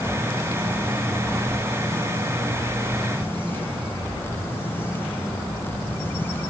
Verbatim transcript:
(no speech)